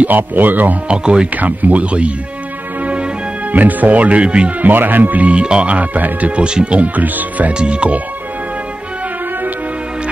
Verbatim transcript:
oprører og gå i kamp mod riget. Men foreløbig måtte han blive og arbejde på sin onkels fattige gård.